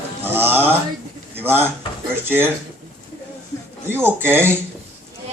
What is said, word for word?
Ah, di ba? First year? Are you okay?